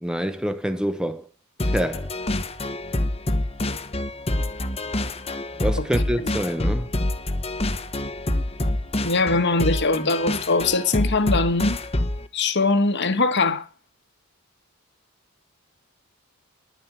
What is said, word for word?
Nein, ich bin auch kein Sofa. Tja. Was könnte jetzt sein, ne? Ja, wenn man sich auch darauf draufsetzen kann, dann schon ein Hocker.